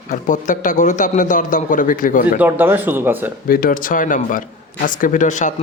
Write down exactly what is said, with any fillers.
আর প্রত্যেকটা গরুতে আপনি দরদাম করে বিক্রি করবেন? দরদামের সুযোগ আছে। ভিডিওর ছয় নাম্বার, আজকে ভিডিওর সাত